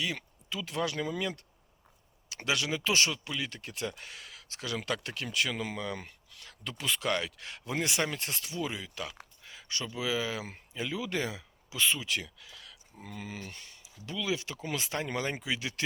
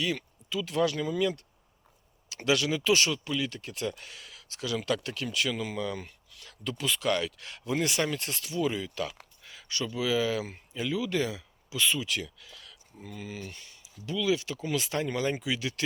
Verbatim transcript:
І тут важний момент, навіть не то, що політики це, скажімо так, таким чином допускають. Вони самі це створюють так, щоб люди, по суті, були в такому стані маленької дитини.